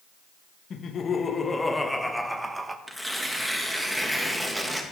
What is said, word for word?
(no speech)